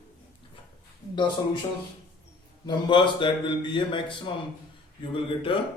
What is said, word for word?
the solution numbers, that will be a maximum. You will get a